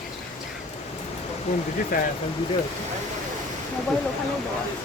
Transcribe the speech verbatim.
কোন দিকে চায় এখন ভিডিও মোবাইল ওখানে দেওয়া